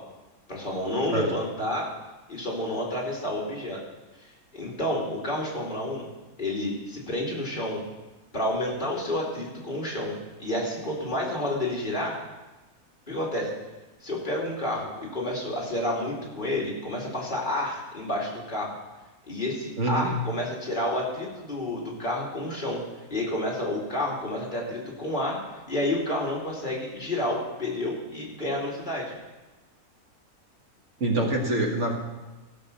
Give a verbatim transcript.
para sua mão não levantar e sua mão não atravessar o objeto. Então, o carro de Fórmula um, ele se prende no chão para aumentar o seu atrito com o chão. E assim, quanto mais a roda dele girar, o que acontece? Se eu pego um carro e começo a acelerar muito com ele, começa a passar ar embaixo do carro. E esse uhum. ar começa a tirar o atrito do, do carro com o chão. E aí começa, o carro começa a ter atrito com o ar, e aí o carro não consegue girar o pneu e ganhar velocidade. Então, quer dizer, na,